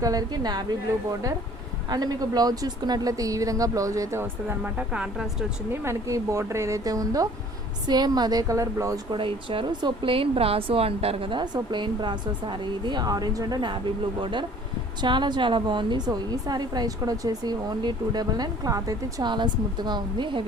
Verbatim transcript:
Colour కి navy blue border and మీకు blouse చూసుకున్నట్లయితే ఈ విధంగా బ్లౌజ్ అయితే వస్తుంది అనమాట. కాంట్రాస్ట్ వచ్చింది. మనకి బోర్డర్ ఏదైతే ఉందో సేమ్ అదే కలర్ బ్లౌజ్ కూడా ఇచ్చారు. సో ప్లెయిన్ బ్రాసో అంటారు కదా, సో ప్లెయిన్ బ్రాసో శారీ ఇది. Orange and navy blue border చాలా చాలా బాగుంది. సో ఈ శారీ ప్రైస్ కూడా వచ్చేసి only two double nine. Cloth అయితే చాలా స్మూత్గా ఉంది.